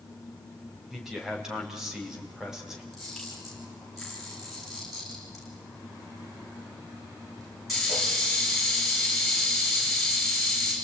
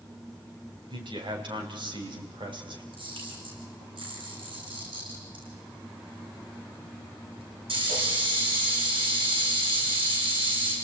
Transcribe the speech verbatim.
If you had time to seize and press it.